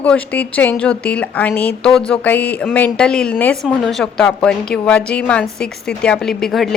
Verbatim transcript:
गोष्टी चेंज होतील आणि तो जो काही मेंटल इलनेस म्हणू शकतो आपण किंवा जी मानसिक स्थिती आपली बिघडली